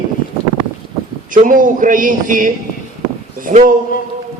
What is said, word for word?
Чому українці знов